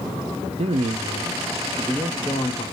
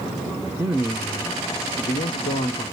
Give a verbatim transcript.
Hmm. It begins to go on for